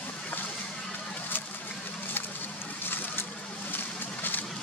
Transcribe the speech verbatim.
(no speech)